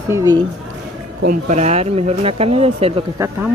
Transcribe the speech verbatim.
Decidí comprar mejor una carne de cerdo que está tan